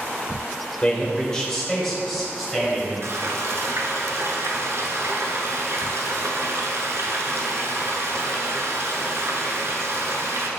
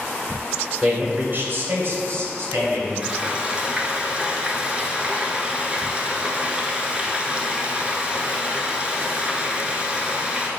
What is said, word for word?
They had reached stasis, standing in the church.